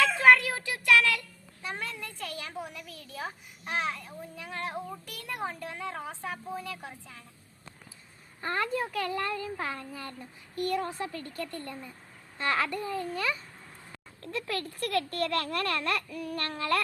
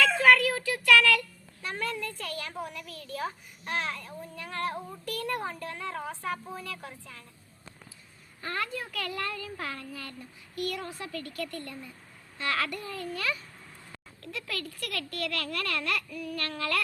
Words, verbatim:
YouTube channel. നമ്മൾ ഇന്ന് ചെയ്യാൻ പോകുന്ന വീഡിയോ ഞങ്ങൾ ഊട്ടിയിൽ നിന്ന് കൊണ്ടുവന്ന റോസാപ്പൂവിനെ കുറിച്ചാണ്. ആദ്യമൊക്കെ എല്ലാവരും പറഞ്ഞായിരുന്നു ഈ റോസ പിടിക്കത്തില്ലെന്ന്. അത് കഴിഞ്ഞ് ഇത് പിടിച്ചു കെട്ടിയത് എങ്ങനെയാണെന്ന് ഞങ്ങൾ